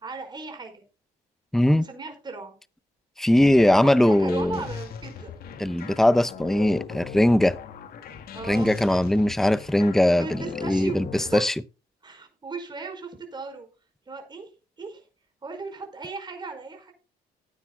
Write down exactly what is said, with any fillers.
على اي حاجه. امم سميها اختراع. في هي عملوا حلوانه رخيصه. البتاع ده اسمه ايه، الرنجة. الرنجة اه. كانوا عاملين مش عارف رنجة بالايه، والبيستاشيو. بالبيستاشيو. وشويه وشفت طارو، اللي هو ايه ايه، هو اللي بنحط اي حاجه على اي حاجه.